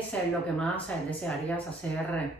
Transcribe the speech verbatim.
¿Qué es lo que más desearías hacer